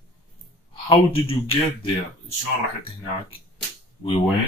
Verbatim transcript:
How did you get there؟ شلون رحت هناك؟ وين؟